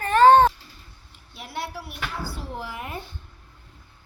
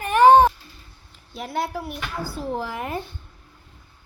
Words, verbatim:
แล้วยันหน้าต้องมีข้าวสวย